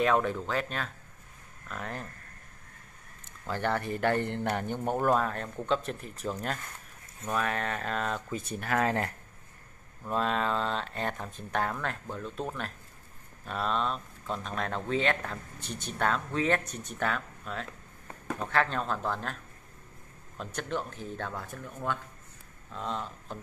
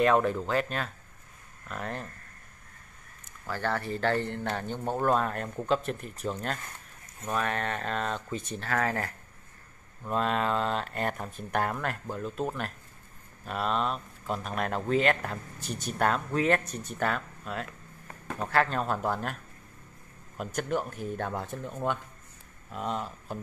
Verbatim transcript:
đeo đầy đủ hết nhá. Đấy. Ngoài ra thì đây là những mẫu loa em cung cấp trên thị trường nhé. Loa uh, Q chín hai này, loa E tám chín tám này, Bluetooth này. Đó, còn thằng này là W S chín chín tám, W S chín chín tám. Đấy. Nó khác nhau hoàn toàn nhé. Còn chất lượng thì đảm bảo chất lượng luôn. Đó, còn